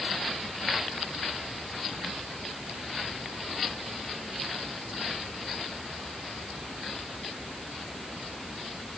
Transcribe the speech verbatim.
(no speech)